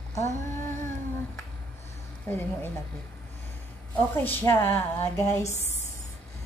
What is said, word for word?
Ah, pwede mo ilapit. Okay siya, guys.